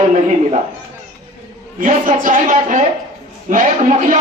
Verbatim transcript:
नहीं मिला। यह सच्चाई बात है। मैं एक मुखिया